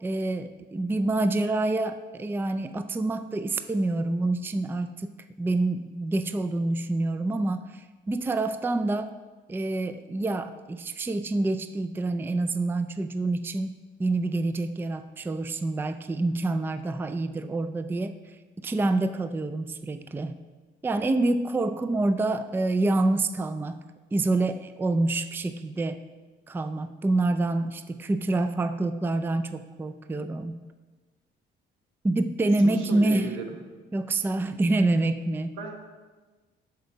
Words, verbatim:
Eee, bir maceraya, yani, atılmak da istemiyorum. Bunun için artık benim geç olduğunu düşünüyorum ama bir taraftan da, eee, ya, hiçbir şey için geç değildir. Hani, en azından çocuğun için yeni bir gelecek yaratmış olursun. Belki imkânlar daha iyidir orada diye ikilemde kalıyorum sürekli. Yani, en büyük korkum orada, eee, yalnız kalmak, izole olmuş bir şekilde kalmak. Bunlardan, işte, kültürel farklılıklardan çok korkuyorum. Gidip Şunu denemek mi söyleyebilirim. yoksa denememek mi? Ben